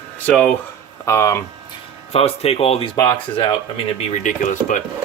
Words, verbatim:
So um, if I was to take all these boxes out, I mean, it'd be ridiculous, but